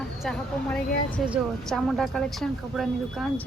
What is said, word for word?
ચાહકો મળી ગયા છે. જો ચામુંડા કલેક્શન કપડાની દુકાન છે.